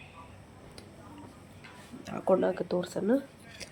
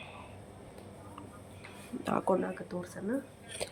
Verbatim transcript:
ಹಾಕೊಂಡಾಗ ತೋರ್ಸೋಣ.